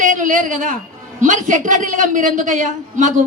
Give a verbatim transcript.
లేరు కదా, మరి సెక్రటరీలుగా మీరు ఎందుకయ్యా మాకు